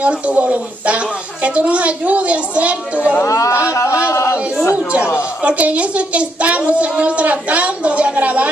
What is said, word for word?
Señor, tu voluntad, que tú nos ayudes a hacer tu voluntad, Padre, aleluya, porque en eso es que estamos, Señor, tratando de agradar.